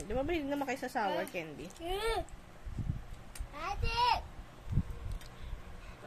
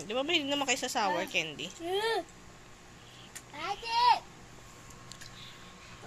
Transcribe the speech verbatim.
Di ba mahilig naman kayo sa sour candy?